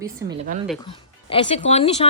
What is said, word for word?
Piece से मिलेगा ना। देखो ऐसे कौन नहीं